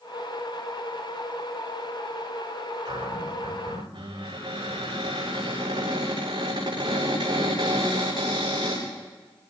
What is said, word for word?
(no speech)